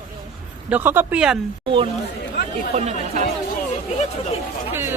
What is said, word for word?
เดี๋ยวเขาก็เปลี่ยนปูนอีกคนหนึ่งนะคะคือ